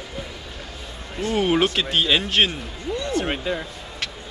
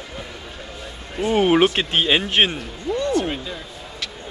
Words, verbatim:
Ooh, look at the engine. Ooh. It's right there.